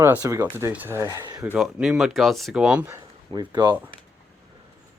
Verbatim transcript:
What else have we got to do today? We've got new mud guards to go on. We've got